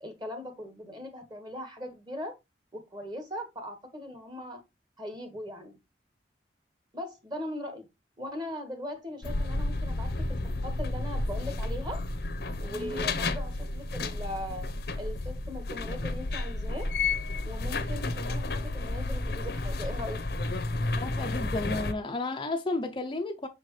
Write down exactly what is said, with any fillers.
الكلام ده كله، بما انك هتعمليها حاجه كبيره وكويسه، فاعتقد ان هما هيجوا يعني. بس ده انا من رايي. وانا دلوقتي انا شايفه ان انا ممكن ابعت لك الصفحات اللي انا بقول لك عليها، وبرضه هشوف لك السيستم الكاميرات اللي انت عايزاه، وممكن كمان احط لك المنازل اللي بتجيب الحاجه. ايه رايك؟ موافقة جدا. انا انا اصلا بكلمك